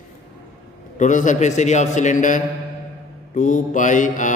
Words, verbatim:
Total surface area of cylinder two pi r